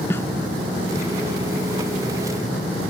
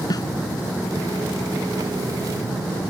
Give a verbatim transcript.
(no speech)